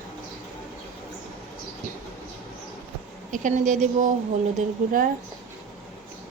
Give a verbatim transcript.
এখানে দিয়ে দেব হলুদের গুঁড়া,